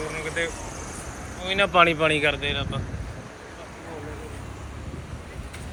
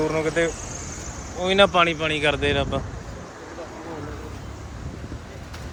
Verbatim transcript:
ਹੋਰ ਨੂੰ ਕਿਤੇ ਉਹੀ ਨਾ ਪਾਣੀ ਪਾਣੀ ਕਰਦੇ ਰੱਬ।